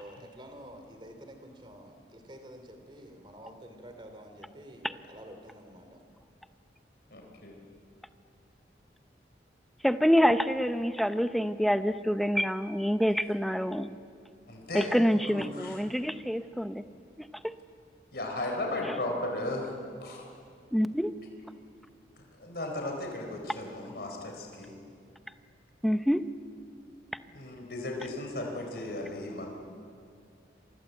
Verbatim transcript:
ఎట్లానో ఇదైతేనే కొంచెం క్లిక్ అవుతుందని చెప్పి మన వాళ్ళతో ఇంటరాక్ట్ అవుదామని చెప్పి అలా పెట్టాను అనమాట. చెప్పండి హర్ష గారు, మీ స్ట్రగుల్స్ ఏంటి యాజ్ ఎ స్టూడెంట్గా, ఏం చేస్తున్నారు, ఎక్కడి నుంచి మీకు ఇంట్రడ్యూస్ చేసుకోండి. యా హైదరాబాద్ ప్రాపర్, దాని తర్వాత ఇక్కడికి వచ్చాను మాస్టర్స్కి. డిజర్టేషన్ సబ్మిట్ చేయాలి,